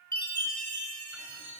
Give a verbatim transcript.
(no speech)